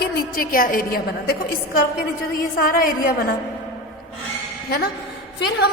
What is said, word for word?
के नीचे क्या एरिया बना, देखो इस कर्व के नीचे तो ये सारा एरिया बना है ना। फिर हम